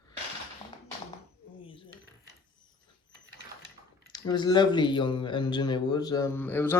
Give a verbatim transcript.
It was lovely, young, and it was um, it was